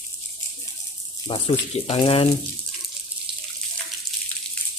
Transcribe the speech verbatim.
Basuh sikit tangan.